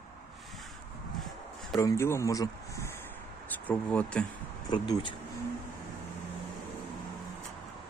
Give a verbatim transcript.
Первим ділом можу спробувати продуть.